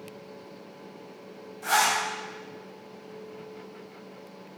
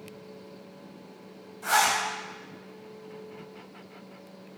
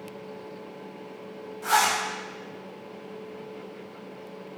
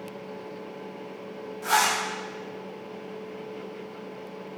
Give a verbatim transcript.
(no speech)